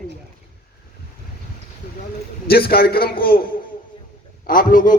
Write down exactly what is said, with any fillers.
जिस कार्यक्रम को आप लोगों